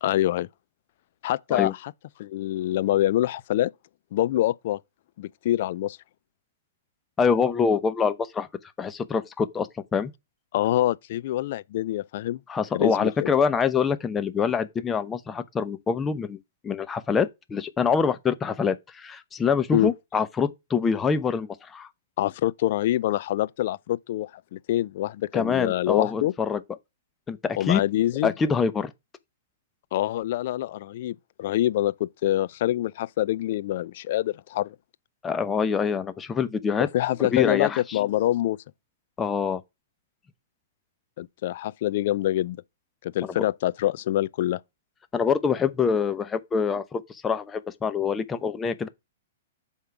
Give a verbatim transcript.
أيوه، أيوه. حتى أيوه. حتى في ال لمّا بيعملوا حفلات، بابلو أقوى بكتير على المسرح. أيوه بابلو بابلو على المسرح بت باحسّه ترافيس سكوت أصلًا فاهم؟ آه، تلاقيه بيولّع الدنيا فاهم؟ حصل. وعلى charisma فكرة كده. بقى أنا عايز أقول لك إن اللي بيولّع الدنيا على المسرح أكتر من بابلو من من الحفلات اللي ش أنا عمري ما حضرت حفلات، بس اللي أنا إمم. باشوفه عفروتو بيهايبر المسرح. عفروتو رهيب، أنا حضرت لعفروتو حفلتين، واحدة كان كمان أهو لوحده اتفرّج بقى، أنت ومعاه أكيد ديزي. أكيد هايبرت. آه، لا، لا، لأ، رهيب، رهيب. أنا كنت خارج من الحفلة رجلي ما مش قادر أتحرك. آه، أيوه، أيوه، أنا باشوف الفيديوهات وفي حفلة ما تانية بقى كانت بيريّحش. مع مروان موسى، آه، كانت الحفلة دي جامدة جدًا، كانت أنا ب الفرقة بتاعة رأس مال كلّها. أنا برضه باحب باحب عفروتو الصراحة، باحب أسمع له، هو ليه كام أغنية كده